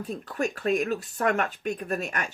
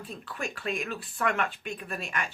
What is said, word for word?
something quickly, it looks so much bigger than it actually